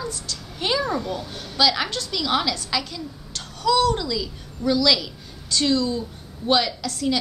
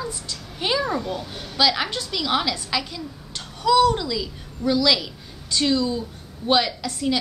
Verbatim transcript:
sounds terrible, but I'm just being honest. I can totally relate to what Asina